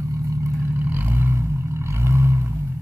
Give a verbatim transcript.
(no speech)